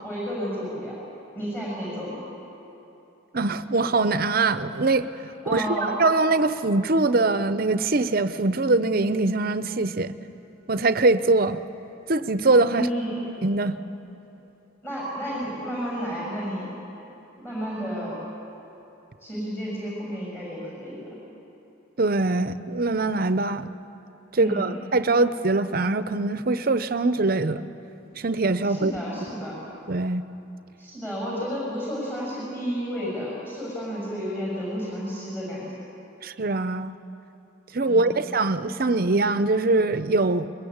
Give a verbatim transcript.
我一个人解决不了。你现在可以走吗？啊，我好难啊！那我是要用那个辅助的那个器械，辅助的那个引体向上器械，我才可以做。自己做的话是不行的。那那你慢慢来，那你慢慢的，其实这这个后面应该也可以的。对，慢慢来吧。这个太着急了，反而可能会受伤之类的，身体也需要恢复。是的，是的。对。是的，我觉得不受伤是第一位的，受伤了就有点得不偿失的感觉。是啊，其实我也想像你一样，就是有